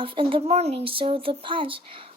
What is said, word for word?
in the morning, so the plants